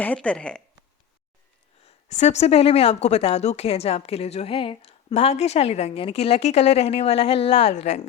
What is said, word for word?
बेहतर है। सबसे पहले मैं आपको बता दूं कि आज आपके लिए जो है भाग्यशाली रंग यानी कि लकी कलर रहने वाला है लाल रंग।